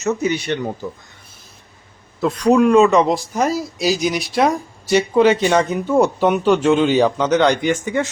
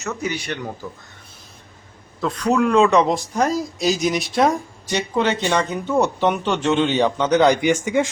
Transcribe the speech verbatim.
একশো তিরিশের মতো। তো ফুল লোড অবস্থায় এই জিনিসটা চেক করে কেনা কিন্তু অত্যন্ত জরুরি, আপনাদের আইপিএস থেকে